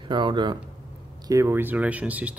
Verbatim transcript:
how the cable isolation system